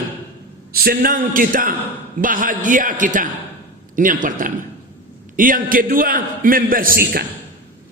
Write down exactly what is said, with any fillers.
senang kita, bahagia kita. Ini yang pertama. Yang kedua, membersihkan.